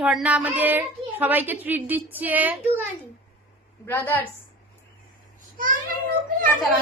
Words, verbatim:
ঝর্ণা আমাদের সবাইকে ট্রিট দিচ্ছে ব্রাদার্স।